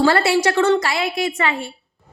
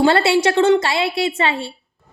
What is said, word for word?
तुम्हाला त्यांच्याकडून काय ऐकायचं आहे?